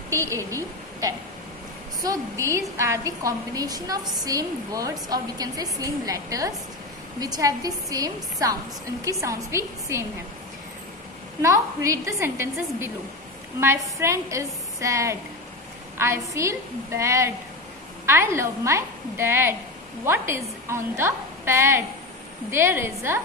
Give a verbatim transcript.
T A D, tad. So these are the combination of same words or we can say same letters which have the same sounds. इनकी sounds भी same है. Now read the sentences below. My friend is sad. I feel bad. I love my dad. What is on the pad? There is a